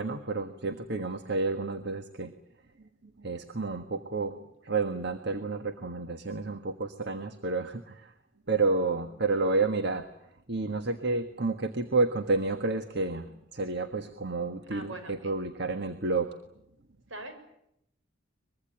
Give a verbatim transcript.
bueno, pero siento que digamos que hay algunas veces que es como un poco redundante, algunas recomendaciones un poco extrañas, pero, pero, pero lo voy a mirar. Y no sé qué, como qué tipo de contenido crees que sería pues como útil ah, bueno, que okay. publicar en el blog.